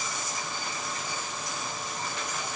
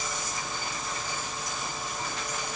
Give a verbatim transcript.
(no speech)